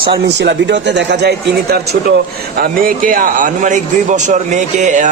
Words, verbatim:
শারমিন শিলা ভিডিওতে দেখা যায় তিনি তার ছোট মেয়েকে আনুমানিক দুই বছর মেয়েকে